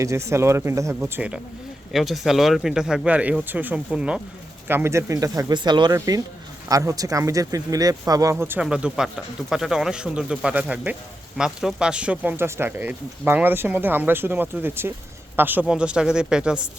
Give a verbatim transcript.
এই যে সালোয়ারের প্রিন্টটা থাকবে হচ্ছে এটা, এ হচ্ছে সালোয়ারের প্রিন্টটা থাকবে, আর এ হচ্ছে সম্পূর্ণ কামিজের প্রিন্টটা থাকবে। সালোয়ারের প্রিন্ট আর হচ্ছে কামিজের প্রিন্ট মিলিয়ে পাবো হচ্ছে আমরা দুপাট্টা। দুপাট্টাটা অনেক সুন্দর দুপাট্টা থাকবে মাত্র পাঁচশো পঞ্চাশ টাকা। বাংলাদেশের মধ্যে আমরা শুধুমাত্র দিচ্ছি পাঁচশো পঞ্চাশ টাকা দিয়ে পেটালস